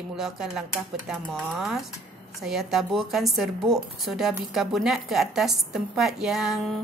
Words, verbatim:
Mulakan langkah pertama, saya taburkan serbuk soda bikarbonat ke atas tempat yang